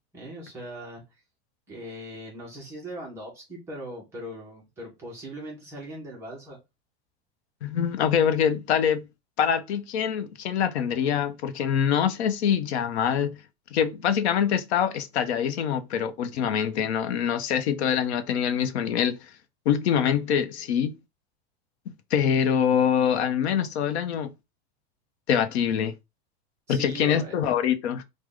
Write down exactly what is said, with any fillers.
¿eh? O sea, que no sé si es Lewandowski, pero, pero, pero posiblemente es alguien del Barça. Ujú, Ok, porque dale, para ti, ¿quién, quién la tendría? Porque no sé si Yamal, porque básicamente está estalladísimo, pero últimamente, no, no sé si todo el año ha tenido el mismo nivel. Últimamente sí, pero al menos todo el año debatible. Porque Sí, ¿quién o- es tu favorito?